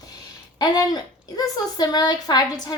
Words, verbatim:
And then this will simmer like five to ten